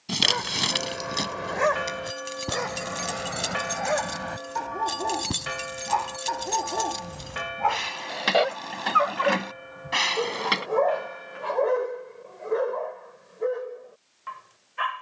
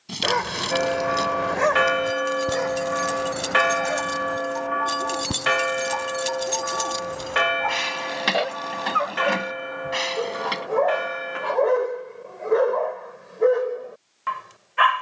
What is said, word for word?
(no speech)